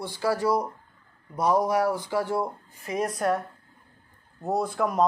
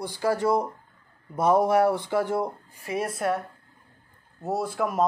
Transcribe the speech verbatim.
उसका जो भाव है, उसका जो फेस है, वो उसका